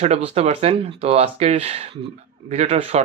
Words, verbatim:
সেটা বুঝতে পারছেন। তো আজকের ভিডিওটা শর্ট